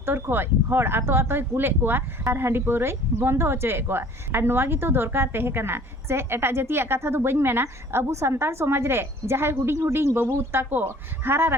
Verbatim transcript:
ᱵᱷᱤᱛᱚᱨ ᱠᱷᱚᱡ ᱦᱚᱲ ᱟᱛᱳ ᱟᱛᱳᱭ ᱠᱩᱞᱮᱫ ᱠᱚᱣᱟ ᱟᱨ ᱦᱟᱺᱰᱤ ᱯᱟᱹᱣᱨᱟᱹᱭ ᱵᱚᱱᱫᱚ ᱦᱚᱪᱚᱭᱮᱫ ᱠᱚᱣᱟ ᱟᱨ ᱱᱚᱣᱟ ᱜᱮᱛᱚ ᱫᱚᱨᱠᱟর ᱛᱟᱦᱮᱸ ᱠᱟᱱᱟ ᱥᱮ ᱮᱴᱟᱜ ᱡᱟᱹᱛᱤᱭᱟᱜ ᱠᱟᱛᱷᱟ ᱫᱚ ᱵᱟᱹᱧ ᱢᱮᱱᱟ ᱟᱵᱚ ᱥᱟᱱᱛᱟᱲ ᱥᱚᱢᱟᱡᱽ ᱨᱮ ᱡᱟᱦᱟᱸᱭ ᱦᱩᱰᱤᱧ ᱦᱩᱰᱤᱧ ᱵᱟᱹᱵᱩ ᱛᱟᱠᱚ ᱦᱟᱨᱟ